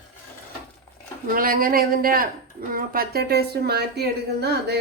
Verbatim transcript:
നിങ്ങളെങ്ങനെ ഇതിൻ്റെ പച്ച ടേസ്റ്റ് മാറ്റിയെടുക്കുന്ന അതേ